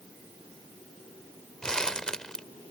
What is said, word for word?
(no speech)